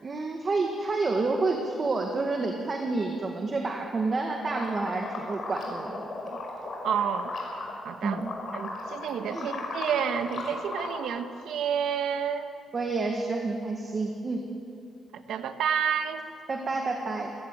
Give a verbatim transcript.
嗯，它它有时候会错，就是得看你怎么去把控，但它大部分还是挺会管用的。哦，好的，很谢谢你的推荐，很开心和你聊天。我也是很开心，嗯，好的，拜拜，拜拜拜拜。